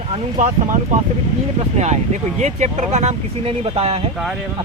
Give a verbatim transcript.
अनुपात समानुपात से भी तीन प्रश्न आए। देखो ये चैप्टर का नाम किसी ने नहीं बताया है।